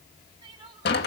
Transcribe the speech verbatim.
They don't